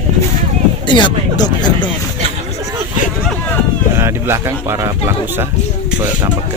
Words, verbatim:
Ingat dokter dong. Nah, di belakang para pelaku usaha petambak